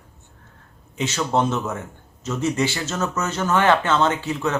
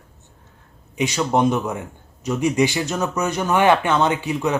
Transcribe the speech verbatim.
এইসব বন্ধ করেন। যদি দেশের জন্য প্রয়োজন হয় আপনি আমারে কিল করে